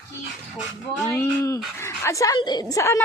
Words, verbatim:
Good boy. Mm. At saan, saan